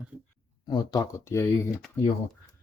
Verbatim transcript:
Отак от я його